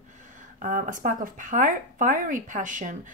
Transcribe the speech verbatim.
um, a spark of fiery passion